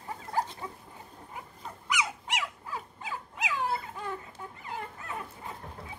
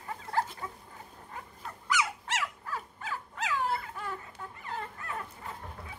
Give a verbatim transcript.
(no speech)